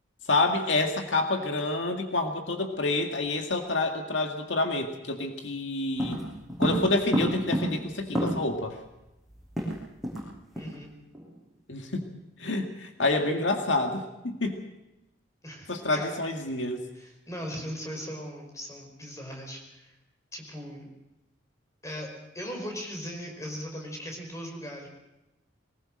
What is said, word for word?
Sabe? Essa capa grande com a roupa toda preta. Aí esse é o, tra o traje de doutoramento. Que eu tenho que. Quando eu for defender, eu tenho que defender com isso aqui, com essa roupa. Uhum. Aí é bem engraçado. Essas tradiçõezinhas. Não, as tradições são, são bizarras. Tipo, é, eu não vou te dizer exatamente que é assim em todos os lugares.